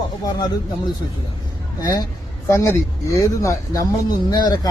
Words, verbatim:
പറഞ്ഞാലും നമ്മൾ വിശ്വസിച്ചില്ല. ഏഹ് സംഗതി ഏത് നമ്മളൊന്നും ഇന്നേ വരെ